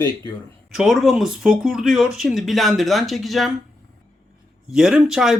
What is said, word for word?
ekliyorum. Çorbamız fokurduyor. Şimdi blenderdan çekeceğim. Yarım çay